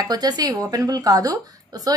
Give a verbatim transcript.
వచ్చేసి ఓపెనబుల్ కాదు. సో